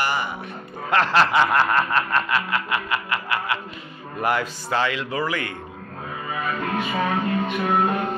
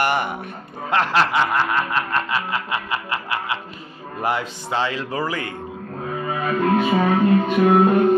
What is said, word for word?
Lifestyle Berlin.